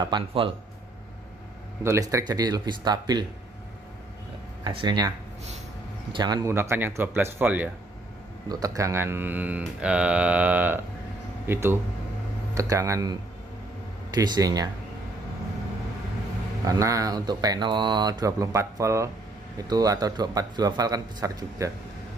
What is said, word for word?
delapan volt untuk listrik, jadi lebih stabil hasilnya. Jangan menggunakan yang dua belas volt ya, untuk tegangan eh, itu tegangan D C nya, karena untuk panel dua puluh empat volt itu atau dua puluh empat volt kan besar juga.